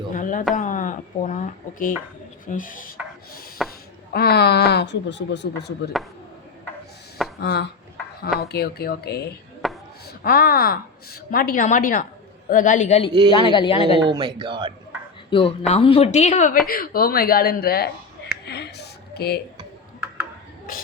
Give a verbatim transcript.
நல்லா தான் போனான். Okay finish. ஆ சூப்பர் சூப்பர் சூப்பர் சூப்பர். ஆ ஆ ஓகே ஓகே ஓகே. ஆ மாட்டினா மாட்டினா அதான் காலி காலி யானை காலி யானை காலி. Oh my God. யோ நம்ம டீம் போய் ஓ மை காட்ன்ற. ஓகே